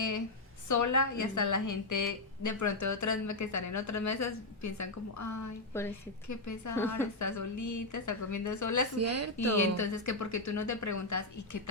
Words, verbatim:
sola y hasta la gente de pronto otras que están en otras mesas piensan como, ay, qué pesar, está solita, está comiendo sola. Cierto. Y entonces que porque tú no te preguntas, ¿y qué tal